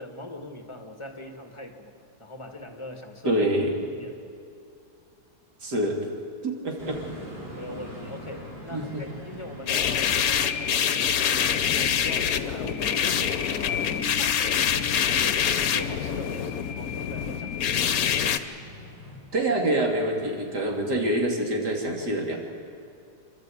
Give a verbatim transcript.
芒果糯米饭，我在飞一趟泰国，然后把这两个享受一遍。是。没有问题 ，OK。那今天我们。对呀，可以啊，没问题。可能我们再约一个时间再详细的聊。